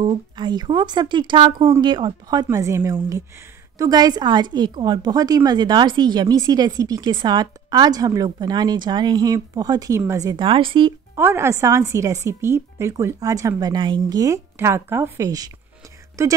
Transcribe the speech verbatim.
लोग I hope सब ठीक ठाक होंगे और बहुत मज़े में होंगे। तो गाइज़ आज एक और बहुत ही मज़ेदार सी यमी सी रेसिपी के साथ आज हम लोग बनाने जा रहे हैं बहुत ही मज़ेदार सी और आसान सी रेसिपी। बिल्कुल आज हम बनाएंगे ढाका फ़िश। तो